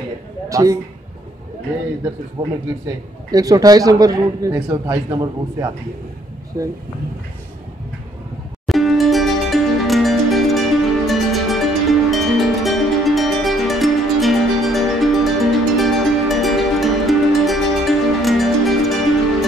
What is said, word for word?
ठीक, ये इधर से सुपर मार्केट से एक सौ अट्ठाईस नंबर रूट एक सौ अट्ठाईस नंबर रूट से आती है। सही।